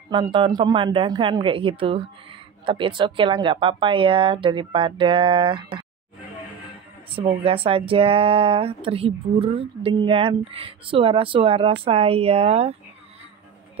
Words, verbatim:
nonton pemandangan kayak gitu. Tapi it's okay lah, nggak apa-apa ya, daripada semoga saja terhibur dengan suara-suara saya.